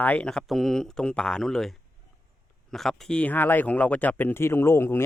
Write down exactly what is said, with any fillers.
ท้ายนะครับตรงตรงป่านู้นเลยนะครับที่ห้าไร่ของเราก็จะเป็นที่โล่งๆตรงนี้